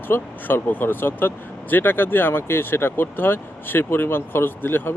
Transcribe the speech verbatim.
স্বল্প খরচ, অর্থাৎ যে টাকা দিয়ে আমাকে সেটা করতে হয় সেই পরিমাণ খরচ দিলে হবে।